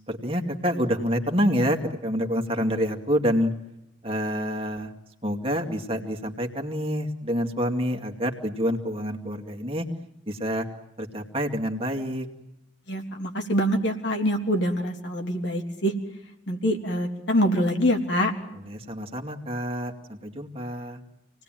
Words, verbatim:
Sepertinya Kakak udah mulai tenang ya ketika mendapatkan saran dari aku dan, eee, semoga bisa disampaikan nih dengan suami agar tujuan keuangan keluarga ini bisa tercapai dengan baik. Iya, Kak, makasih banget ya, Kak, ini aku udah ngerasa lebih baik sih. Nanti, eee, kita ngobrol lagi ya, Kak. Boleh, sama-sama Kak, sampai jumpa.